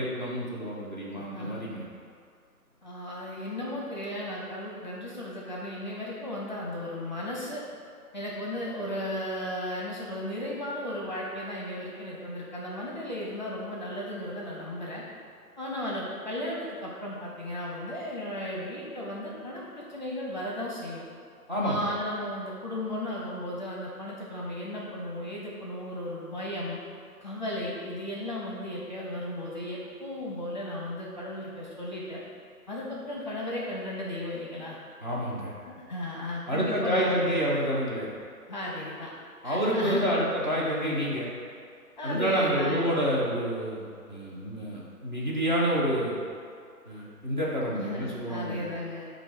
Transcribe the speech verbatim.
சொல்லுவாங்க தெரியுமா அந்த மாதிரி என்னமோ தெரியல. நான் நன்றி சொல்றதுக்காக இன்னை வரைக்கும் வந்து அந்த ஒரு மனசு எனக்கு வந்து ஒரு என்ன சொல்றது நிறைவான ஒரு வாழ்க்கை தான் இன்னை வரைக்கும் எனக்கு வந்திருக்கு. அந்த மனநிலை இருந்தால் ரொம்ப நல்லதுங்கிறத நான் நம்புகிறேன். ஆனால் கல்யாணத்துக்கு அப்புறம் பார்த்தீங்கன்னா வந்து வீட்டில் வந்து பண பிரச்சனைகள் வரதான் செய்யும். நம்ம அந்த குடும்பம்னு ஆகும்போது அந்த பணத்துக்கு நம்ம என்ன பண்ணுவோம் ஏது பண்ணுவோங்கிற ஒரு பயம் கவலை இது எல்லாம் வந்து எப்பயாவது வரும்போது எப்பவும் போல நான் வந்து கடவுள்கிட்ட சொல்லிட்டேன். அதுக்கப்புறம் கணவரே கண்கண்ட தெய்வம் இல்லைங்களா? ஆமாங்க. அடுத்த தாய் தந்தை அவர்களுக்கு அதேதான் அவருக்கு வந்து அடுத்த தாய் தந்தை நீங்க. அதுதான் அந்த உங்களோட மிகுதியான ஒரு இந்த தரம் என்ன சொல்லுவாங்க